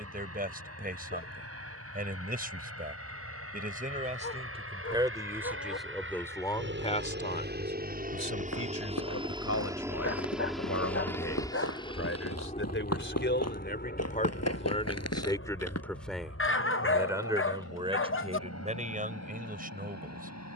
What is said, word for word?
their best to pay something. And in this respect, it is interesting to compare the usages of those long past times with some features of the college life of our own days. Right, is that they were skilled in every department of learning, sacred and profane, and that under them were educated many young English nobles